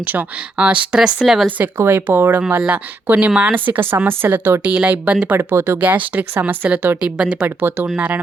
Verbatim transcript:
కొంచెం stress levels ఎక్కువైపోవడం వల్ల కొన్ని మానసిక సమస్యలతోటి ఇలా ఇబ్బంది పడిపోతూ గ్యాస్ట్రిక్ సమస్యలతోటి ఇబ్బంది పడిపోతూ ఉన్నారనమాట.